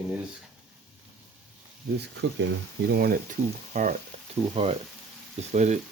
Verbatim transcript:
This this cooking, you don't want it too hot, too hot. Just let it